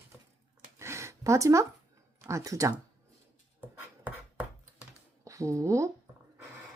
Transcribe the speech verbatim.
마지막 아 두 장 구